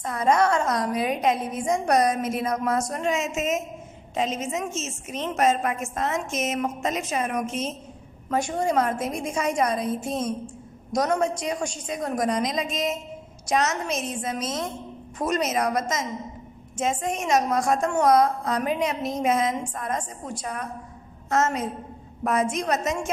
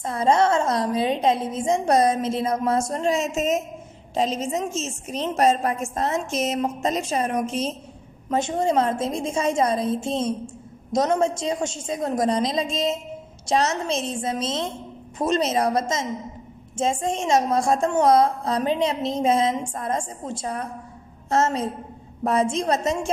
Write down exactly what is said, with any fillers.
सारा और आमिर टेलीविज़न पर मिली नगमा सुन रहे थे। टेलीविज़न की स्क्रीन पर पाकिस्तान के मुख्तलिफ शहरों की मशहूर इमारतें भी दिखाई जा रही थीं। दोनों बच्चे खुशी से गुनगुनाने लगे, चांद मेरी ज़मीं, फूल मेरा वतन। जैसे ही नगमा ख़त्म हुआ, आमिर ने अपनी बहन सारा से पूछा, आमिर बाजी वतन क्या